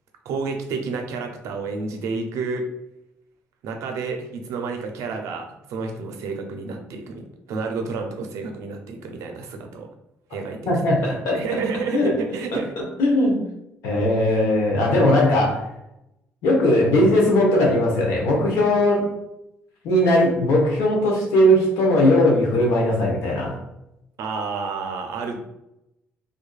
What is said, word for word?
攻撃的なキャラクターを演じていく中で、いつの間にかキャラがその人の性格になっていく、ドナルド・トランプの性格になっていくみたいな姿を描いてます。えー、あ、でもなんか、よくビジネス本とかで言いますよね。目標になり、目標としている人のように振る舞いなさいみたいな。ああ、ある